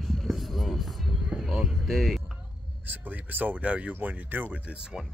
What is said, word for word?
All day. Sleep is over now. You want to do with this one.